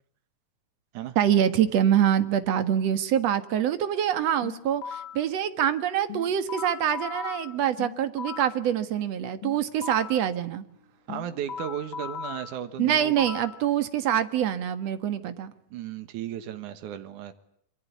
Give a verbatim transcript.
है ना? सही है, ठीक है, मैं हाँ बता दूंगी, उससे बात कर लूंगी, तो मुझे हाँ उसको भेजे। एक काम करना है, तू ही उसके साथ आ जाना ना एक बार, चक्कर, तू भी काफी दिनों से नहीं मिला है, तू उसके साथ ही आ जाना। हाँ मैं देखता कोशिश करूंगा, ऐसा हो तो नहीं नहीं, नहीं, अब तू उसके साथ ही आना, अब मेरे को नहीं पता। हम्म, ठीक है चल मैं ऐसा कर लूंगा।